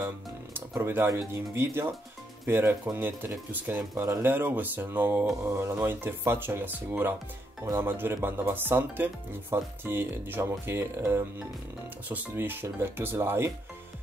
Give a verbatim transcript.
proprietario di Nvidia per connettere più schede in parallelo. Questa è il nuovo, uh, la nuova interfaccia che assicura una maggiore banda passante, infatti diciamo che um, sostituisce il vecchio S L I.